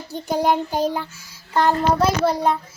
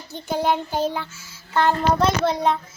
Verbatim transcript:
कल्याण ताईला काल मोबाईल बोलला